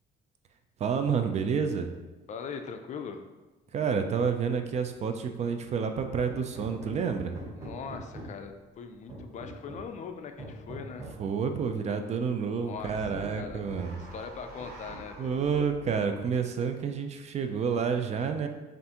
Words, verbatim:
Fala, mano, beleza? Fala aí, tranquilo? Cara, tava vendo aqui as fotos de quando a gente foi lá pra Praia do Sono, tu lembra? Nossa, cara, foi muito bom. Acho que foi no ano novo, né, que a gente foi, né? Foi, pô, virado do ano novo, Nossa, caraca, cara, mano. história pra contar, né? Ô, cara, começando que a gente chegou lá já, né?